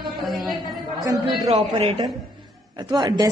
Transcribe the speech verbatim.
computer operator ಅಥವಾ desk